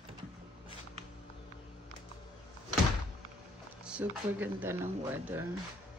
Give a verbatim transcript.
Super ganda ng weather.